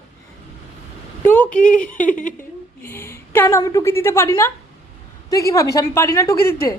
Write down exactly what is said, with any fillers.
টুকি কেন আমি টুকি দিতে পারি না? তুই কি ভাবিস আমি পারি না টুকি দিতে?